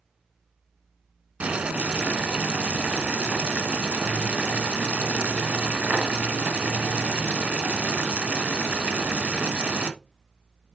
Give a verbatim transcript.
(no speech)